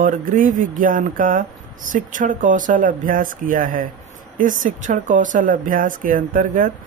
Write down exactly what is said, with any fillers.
और गृह विज्ञान का शिक्षण कौशल अभ्यास किया है। इस शिक्षण कौशल अभ्यास के अंतर्गत